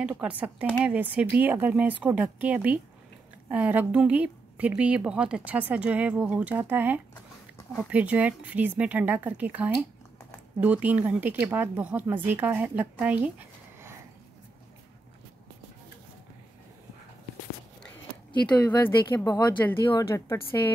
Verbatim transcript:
तो कर सकते हैं। वैसे भी अगर मैं इसको ढक के अभी रख दूँगी फिर भी ये बहुत अच्छा सा जो है वो हो जाता है और फिर जो है फ्रीज़ में ठंडा करके खाएं। दो तीन घंटे के बाद बहुत मज़े का है लगता है ये। जी तो व्यूअर्स देखें बहुत जल्दी और झटपट से